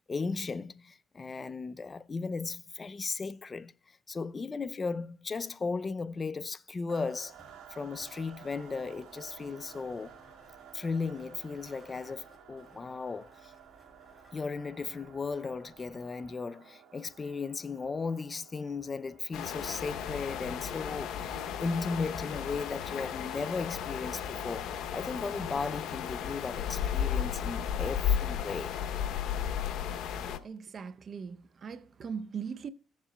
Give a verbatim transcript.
ancient, and uh, even it's very sacred. So even if you're just holding a plate of skewers from a street vendor, it just feels so thrilling. It feels like as if, oh wow, you're in a different world altogether and you're experiencing all these things, and it feels so sacred and so intimate in a way that you have never experienced before. I think only Bali can give you that experience in every way. Exactly. I completely